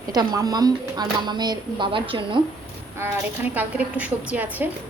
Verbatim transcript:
এটা মাম্মাম আর মাম্মামের বাবার জন্য। আর এখানে কালকের একটু সবজি আছে,